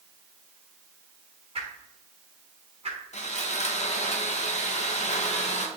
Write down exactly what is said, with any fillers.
(no speech)